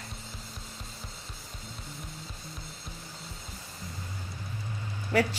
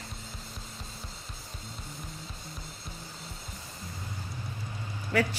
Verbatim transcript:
Ve